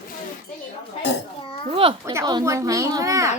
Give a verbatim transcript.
Ủa, cho con mua hàng